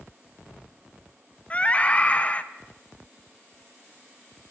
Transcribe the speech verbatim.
(no speech)